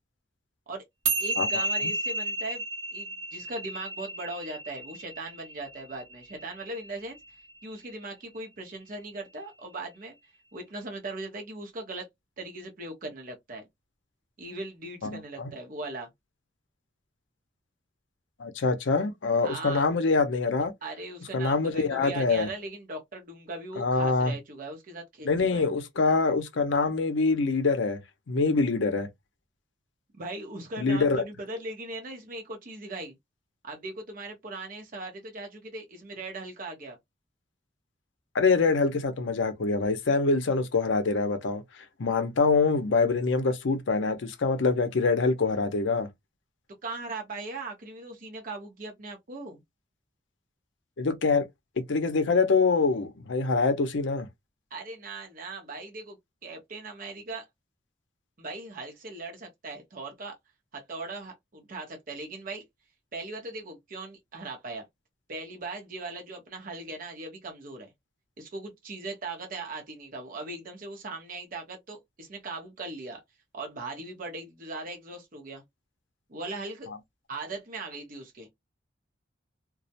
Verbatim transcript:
और एक हाँ गामा हाँ। रेज से बनता है एक जिसका दिमाग बहुत बड़ा हो जाता है, वो शैतान बन जाता है बाद में। शैतान मतलब इन द सेंस कि उसके दिमाग की कोई प्रशंसा नहीं करता, और बाद में वो इतना समझदार हो जाता है कि वो उसका गलत तरीके से प्रयोग करने लगता है, इविल डीड्स हाँ, करने हाँ। लगता है, वो वाला। अच्छा अच्छा। अ, उसका हाँ। नाम मुझे याद नहीं आ रहा। अरे उसका उसका नाम नाम तो मुझे मेरे को भी याद याद है। नहीं आ रहा, लेकिन डॉक्टर डूम का भी वो खास आ, रह चुका है, उसके साथ खेल नहीं चुका नहीं, है वो। उसका उसका नाम में भी लीडर है। में भी लीडर है। भाई उसका नाम लीडर। तो नहीं पता, लेकिन है ना इसमें एक और चीज दिखाई। आप देखो, तुम्हारे पुराने सवारे तो जा चुके थे, इसमें रेड हल्का आ गया। अरे रेड हल्क के साथ तो मजाक हो गया भाई, सैम विल्सन उसको हरा दे रहा है, बताओ। मानता हूँ वाइब्रेनियम का सूट पहना है, तो इसका मतलब क्या कि रेड हल्क को हरा देगा? तो कहाँ हरा पाया, आखिरी में तो उसी ने काबू किया अपने आप को। ये तो क्या, एक तरीके से देखा जाए तो भाई हराया तो उसी ना। अरे ना ना भाई, देखो कैप्टन अमेरिका भाई हल्क से लड़ सकता है, थॉर का हथौड़ा ह- उठा सकता है, लेकिन भाई पहली बात तो देखो क्यों नहीं हरा पाया। पहली बात, ये वाला जो अपना हल्क है ना, ये अभी कमजोर है। इसको कुछ चीजें ताकत आ- आती नहीं काबू, अब एकदम से वो सामने आई ताकत तो इसने काबू कर लिया। और भारी भी पड़ रही थी तो ज्यादा एग्जॉस्ट हो गया। वो वाला हल्क हाँ। आदत में आ गई थी उसके।